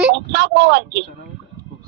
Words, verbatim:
Sağ ol की